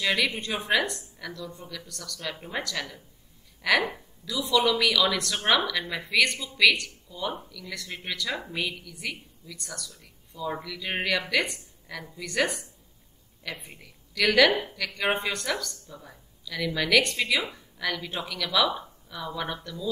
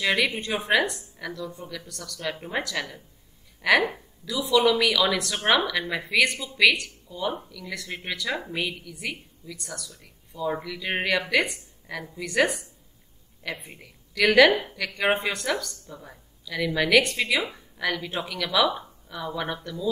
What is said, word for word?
share it with your friends, and don't forget to subscribe to my channel. And do follow me on Instagram and my Facebook page called English Literature Made Easy with Saswati for literary updates and quizzes every day. Till then, take care of yourselves. Bye bye. And in my next video, I'll be talking about uh, one of the most